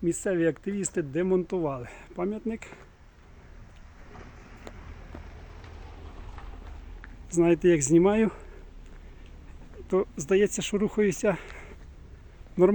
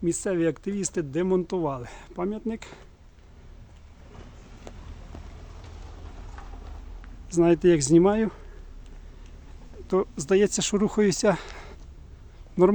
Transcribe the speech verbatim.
місцеві активісти демонтували пам'ятник. Знаєте, як знімаю, то здається, що рухаюся